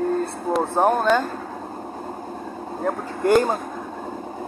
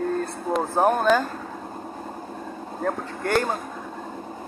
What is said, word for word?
explosão, né? Tempo de queima.